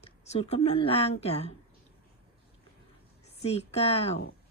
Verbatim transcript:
สูตรคำนวณล่างจ้ะสี่เก้า